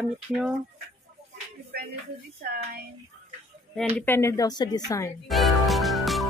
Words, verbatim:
Gamit nyo? Depende sa design. Ayan, depende daw sa design.